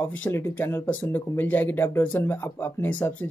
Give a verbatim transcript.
Official YouTube channel पर सुनने को मिल जाएगी। डेप्थ वर्जन में आप अपने हिसाब से